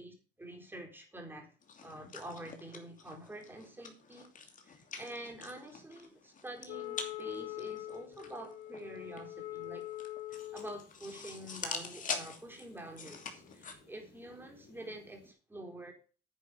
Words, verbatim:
research connect uh, to our daily comfort and safety. And honestly, studying space is also about curiosity, like about pushing bound uh, pushing boundaries. If humans didn't explore